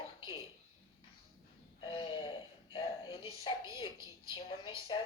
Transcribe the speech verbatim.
Porque é, é, ele sabia que tinha uma